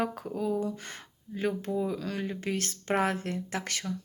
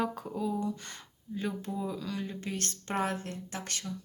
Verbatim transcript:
як у любу любій справі. Так що